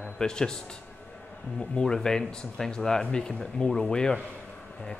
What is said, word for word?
but it's just m more events and things like that, and making it more aware.